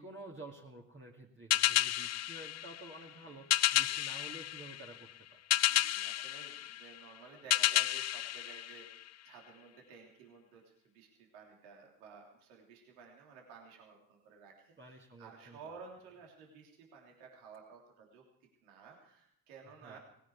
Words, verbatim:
কোনো জল সংরক্ষণের ক্ষেত্রে বৃষ্টি হয় তাও তো অনেক ভালো, বৃষ্টি না হলেও কিভাবে তারা করতে পারে? আসলে নরমালি দেখা যায় যে সব জায়গায় যে ছাদের মধ্যে ট্যাঙ্কির মধ্যে হচ্ছে বৃষ্টির পানিটা বা সরি বৃষ্টির পানি না মানে পানি সংরক্ষণ করে রাখে। পানি আর সংরক্ষণ শহর করা। অঞ্চলে আসলে বৃষ্টির পানিটা খাওয়াটা অতটা যৌক্তিক না। কেননা হ্যাঁ।